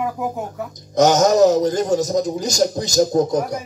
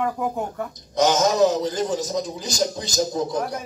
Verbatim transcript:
Aha, werevu wanasema tukulisha kuisha kuokoka.